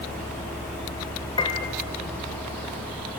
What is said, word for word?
(no speech)